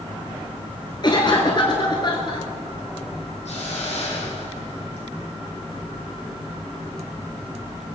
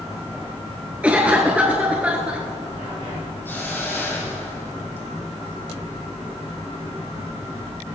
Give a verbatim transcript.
(no speech)